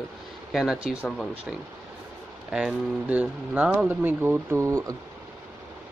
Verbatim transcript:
can achieve some functioning. And uh, now let me go to